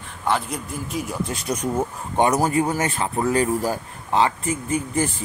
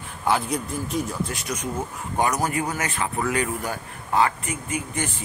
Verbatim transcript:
আজকের দিনটি যথেষ্ট শুভ। কর্মজীবনে সাফল্যের উদয়, আর্থিক দিক দিয়ে